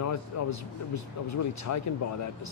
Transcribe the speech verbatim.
I, I was, it was, I was really taken by that.